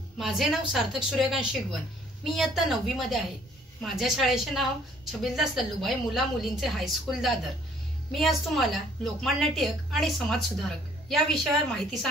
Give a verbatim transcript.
माझे नाव सार्थक सूर्यकांत शिगवण. मी इयत्ता नववी मध्ये आहे. माझ्या शाळेचे नाव छबिलदास लल्लूभाई मुला मुलींचे हायस्कूल दादर. मी आज तुम्हाला लोकमान्य टिळक आणि समाज सुधारक या विषयावर माहिती सांग